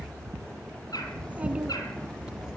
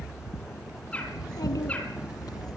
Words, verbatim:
Aduh.